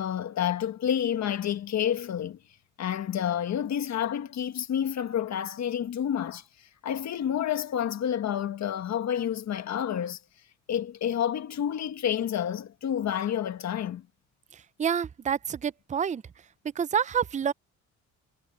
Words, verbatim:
uh, that to play my day carefully. And uh, you know, this habit keeps me from procrastinating too much. I feel more responsible about uh, how I use my hours. It a hobby truly trains us to value our time. Yeah, that's a good point because I have learned